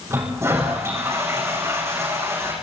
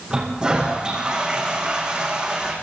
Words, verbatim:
(no speech)